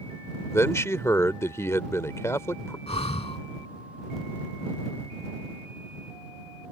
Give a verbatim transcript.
Then she heard that he had been a Catholic